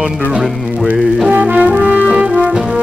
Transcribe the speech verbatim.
wandering way.